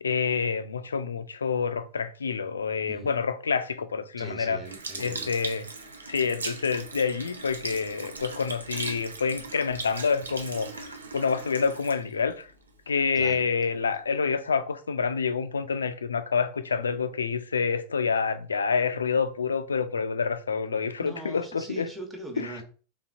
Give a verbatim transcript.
eh, mucho, mucho rock tranquilo, eh, Ujú. bueno, rock clásico, por decirlo de Sí, sí, manera. en entiendo. Este, sí, entonces de ahí fue que pues conocí, fue incrementando, es como uno va subiendo como el nivel, Claro. que la, el oído se va acostumbrando y llegó un punto en el que uno acaba escuchando algo que dice, esto ya, ya es ruido puro, pero por alguna razón lo disfruto y No, lo yo sí, escucho. yo creo que no